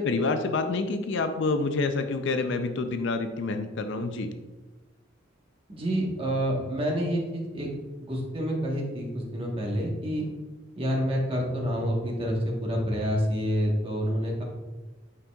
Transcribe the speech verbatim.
परिवार से बात नहीं की कि आप मुझे ऐसा क्यों कह रहे हैं, मैं भी तो दिन-रात इतनी मेहनत कर रहा हूँ? जी। जी अ, मैंने ये चीज़ एक गुस्से में कही थी कुछ दिनों पहले कि यार मैं कर तो रहा हूँ अपनी तरफ से पूरा प्रयास ये, तो उन्होंने कहा